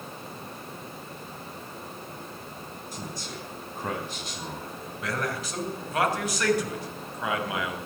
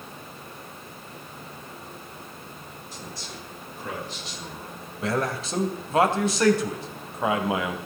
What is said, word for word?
Clinton cried Sister. Well, Axel, what do you say to it? Cried my uncle.